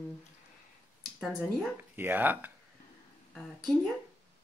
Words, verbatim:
Tanzania. Ja. Uh, Kenia.